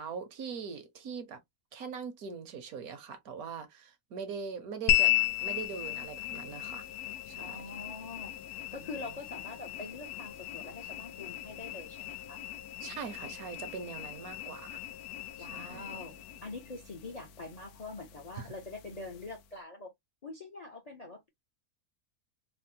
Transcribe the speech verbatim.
แล้วที่ที่แบบแค่นั่งกินเฉย ๆ อะค่ะ แต่ว่าไม่ได้ ไม่ได้จะ ไม่ได้เดิน อะไรแบบนั้นน่ะค่ะ ใช่ อ๋อ ก็คือเราก็สามารถแบบไปเลือกทานสด ๆ แล้วให้ชาวบ้านปรุงให้ได้เลยใช่ไหมคะ? ใช่ค่ะ ใช่ จะเป็นแนวนั้นมากกว่า ใวช้่ าว อันนี้คือสิ่งที่อยากไปมาก เพราะว่าเหมือนกับว่าเราจะได้ไปเดินเลือกปลาแล้วบอก อุ๊ย ฉันอยากเอาเป็นแบบว่า